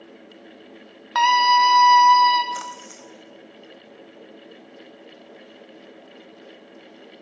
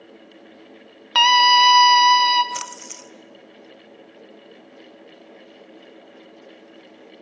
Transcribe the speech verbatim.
(no speech)